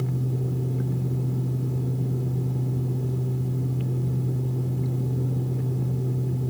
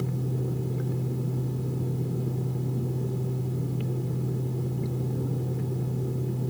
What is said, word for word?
(no speech)